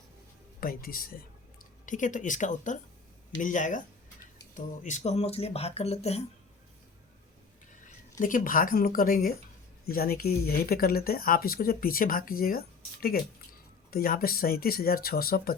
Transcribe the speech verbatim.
पैंतीस से। ठीक है, तो इसका उत्तर मिल जाएगा। तो इसको हम लोग चलिए भाग कर लेते हैं। देखिए भाग हम लोग करेंगे, यानी कि यहीं पे कर लेते हैं। आप इसको जो पीछे भाग कीजिएगा, ठीक है। तो यहाँ पे सैंतीस हज़ार छः सौ